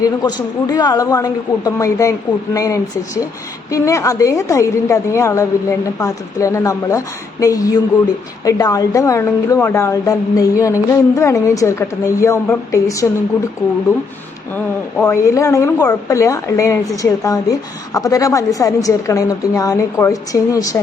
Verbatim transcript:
ഇതിന് കുറച്ചും കൂടി അളവാണെങ്കിൽ കൂട്ടും, മൈദ കൂട്ടുന്നതിനനുസരിച്ച്. പിന്നെ അതേ തൈരിൻ്റെ അതേ അളവിൽ തന്നെ പാത്രത്തിൽ തന്നെ നമ്മൾ നെയ്യും കൂടി, ഡാൽഡ വേണമെങ്കിലും ഡാൽഡ നെയ്യ് വേണമെങ്കിലും എന്ത് വേണമെങ്കിലും ചേർക്കട്ടെ. നെയ്യാകുമ്പം ടേസ്റ്റ് ഒന്നും കൂടി കൂടും. ഓയിലാണെങ്കിലും കുഴപ്പമില്ല, ഉള്ളതിനനുസരിച്ച് ചേർത്താൽ മതി. അപ്പോൾ തന്നെ പഞ്ചസാരയും ചേർക്കണമെന്ന് തൊട്ട് ഞാൻ കുഴച്ചതിന് ശേഷം